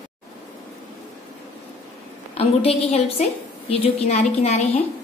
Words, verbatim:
अंगूठे की हेल्प से ये जो किनारे किनारे हैं